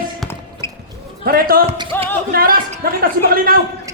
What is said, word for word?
Pareto! Oh, oh, Pinaras! Nakita si Makalinaw!